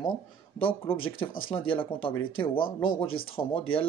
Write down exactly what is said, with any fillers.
دونك لوبجيكتيف اصلا ديال لا كونطابيليتي هو لونغوجيستخومون ديال